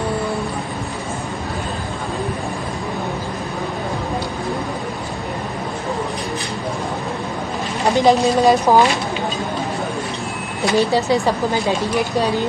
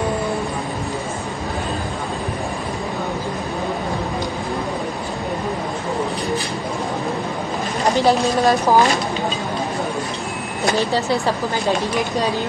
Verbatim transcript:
अभी लगने लगा सॉन्ग, तो मैं इधर से सबको मैं डेडिकेट कर रही हूँ।